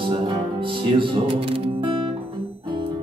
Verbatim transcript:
сезон.